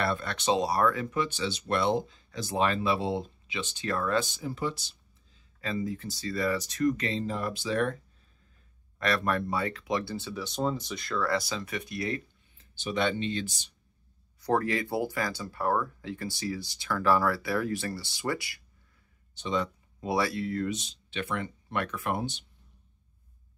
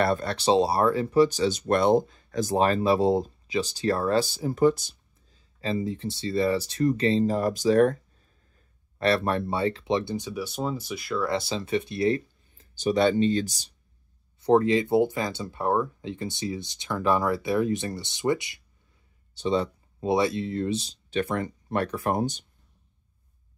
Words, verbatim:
have X L R inputs as well as line level just T R S inputs. And you can see that as two gain knobs there. I have my mic plugged into this one. It's a Shure S M fifty-eight. So that needs forty-eight volt phantom power that you can see is turned on right there using this switch. So that will let you use different microphones.